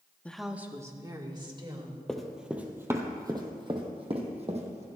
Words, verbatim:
The house was very still.